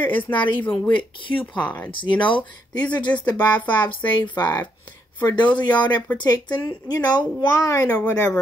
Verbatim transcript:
It's not even with coupons, you know. These are just the buy five, save five. For those of y'all that protecting, you know, wine or whatever.